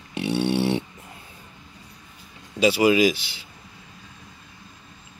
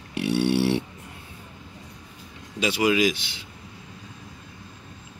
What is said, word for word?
That's what it is.